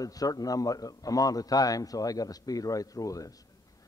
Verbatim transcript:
a certain amount of time, so I got to speed right through this.